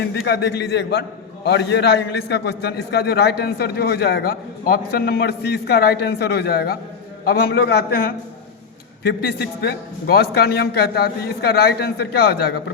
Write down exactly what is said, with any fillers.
हिंदी का देख लीजिए एक बार। और ये रहा इंग्लिश का क्वेश्चन। इसका जो राइट आंसर जो हो जाएगा ऑप्शन नंबर सी इसका राइट आंसर हो जाएगा। अब हम लोग आते हैं फिफ्टी सिक्स पे, गॉस का नियम कहता है, तो इसका राइट आंसर क्या हो जाएगा?